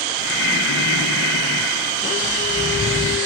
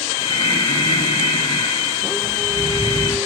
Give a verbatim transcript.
(no speech)